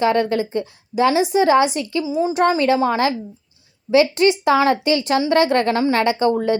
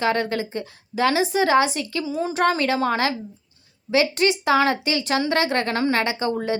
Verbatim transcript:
ராசிக்காரர்களுக்கு தனுசு ராசிக்கு மூன்றாம் இடமான வெற்றி ஸ்தானத்தில் சந்திர கிரகணம் நடக்க உள்ளது.